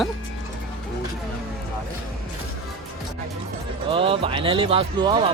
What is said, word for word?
Finally वाचलो.